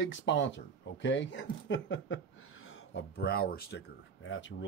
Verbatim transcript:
big sponsor, okay? A Brower sticker. That's really